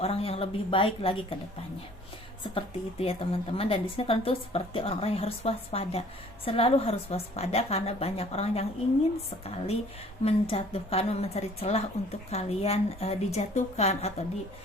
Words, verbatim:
orang yang lebih baik lagi ke depannya. Seperti itu ya teman-teman. Dan di sini kalian tuh seperti orang-orang yang harus waspada, selalu harus waspada, karena banyak orang yang ingin sekali menjatuhkan, mencari celah untuk kalian e, dijatuhkan atau di